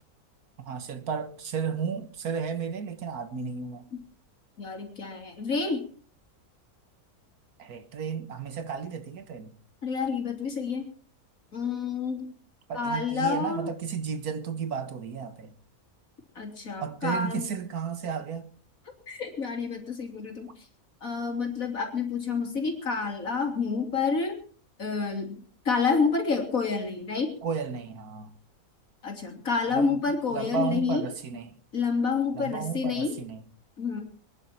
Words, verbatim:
हाँ, सिर पर सिर हूँ, सिर है मेरे लेकिन आदमी नहीं हूँ मैं। यार ये क्या है, रेल। अरे ट्रेन हमेशा काली रहती है क्या ट्रेन? अरे यार ये बात भी सही है। हम्म, पर काला। ये है ना, मतलब किसी जीव जंतु की बात हो रही है यहाँ पे। अच्छा और ट्रेन की काल। सिर कहाँ से आ गया? यार ये बात तो सही बोल रहे हो तुम। अ, मतलब आपने पूछा मुझसे कि काला हूं पर अ, काला हूं पर के- कोयल नहीं, राइट। कोयल नहीं, हाँ। अच्छा काला लम हूं पर लंबा कोयल हूँ नहीं। पर रस्सी नहीं। लंबा हूं पर लंबा हूँ रस्सी पर नहीं। रस्सी नहीं। हम्म।